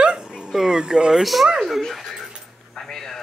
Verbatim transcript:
Oh gosh.